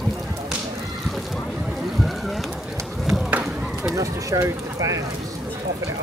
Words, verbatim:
We must have showed the fans. Often